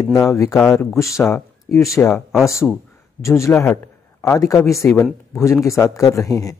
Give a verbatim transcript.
वेदना, विकार, गुस्सा, ईर्ष्या, आंसू, झुंझलाहट आदि का भी सेवन भोजन के साथ कर रहे हैं।